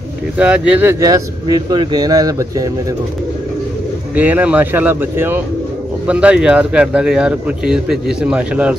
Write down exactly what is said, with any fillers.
ठीक है। जैसे जैसप्रीत को गए ना ऐसे बच्चे मेरे को गए ना माशाल्लाह बच्चे हो बंदा याद करता कि यार कोई चीज़ भेजी से माशाल्लाह